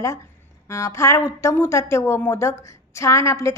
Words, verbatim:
फार उत्तम होतात ते व मोदक छान आपले